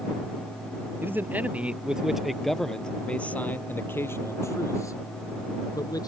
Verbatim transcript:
It is an enemy with which a government may sign an occasional truce, but which